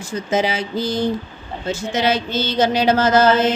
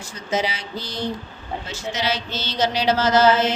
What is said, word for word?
പരിശുദ്ധരാജ്ഞി പരിശുദ്ധരാജ്ഞി കരുണയുടെ മാതാവേ